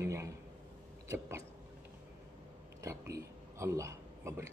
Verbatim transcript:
yang cepat, tapi Allah memberi